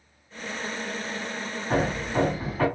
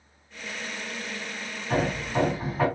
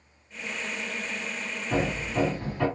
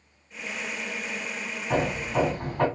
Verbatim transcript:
(no speech)